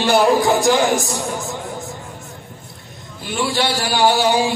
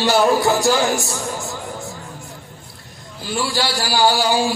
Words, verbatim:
ओळखायचं नूच्या धनाला